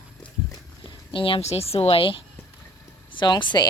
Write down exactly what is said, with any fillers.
นี่ยำสวยๆสองแส